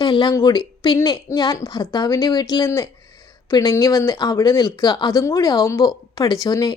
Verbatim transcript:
എല്ലാം കൂടി. പിന്നെ ഞാൻ ഭർത്താവിൻ്റെ വീട്ടിൽ നിന്ന് പിണങ്ങി വന്ന് അവിടെ നിൽക്കുക, അതും കൂടി ആവുമ്പോൾ പഠിച്ചോനെ